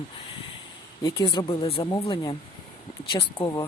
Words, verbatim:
які зробили замовлення частково